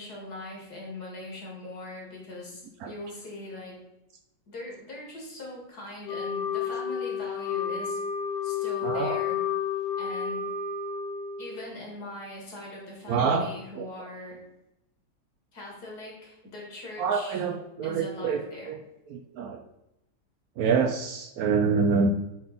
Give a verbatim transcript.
Malaysian life in Malaysia more because you will see like they're they're just so kind and the family value is still there. And even in my side of the family who are Catholic, the church is alive there. Yes, and